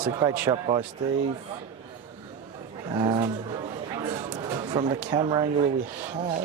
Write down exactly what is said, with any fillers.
It's a great shot by Steve. Um, from the camera angle we have,